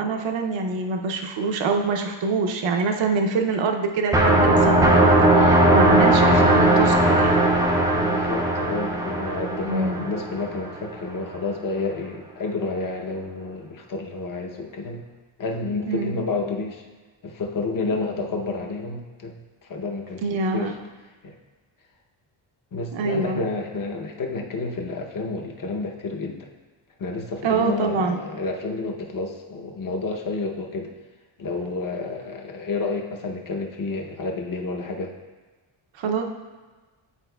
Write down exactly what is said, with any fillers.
أنا فعلًا يعني ما باشوفوش أو ما شُفتهوش، يعني مثلًا من فيلم الأرض كده لحد مثلًا ما عملش أفلام تُذكر يعني. بالضبط آه، يعني قد ما الناس كلّها كانت فاكرة إن هو خلاص بقى ي أجرأ يعلن ويختار اللي هو عايزه وكده، قال مفاجئ ما اهم. بعتوليش، افتكروني اللي أنا هاتكبّر عليهم وبتاع، فده ما كانش ياه! خير يعني. بس لا، لا أيوه. إحنا إحنا نحتاج نتكلّم في الأفلام والكلام ده كتير جدًا، إحنا لسه آه فاضل طبعًا. لنا الأفلام دي ما بتخلصش والموضوع شيّق وكده، لو آه، إيه رأيك مثلًا نتكلّم فيه على بالليل والّا حاجة؟ خلاص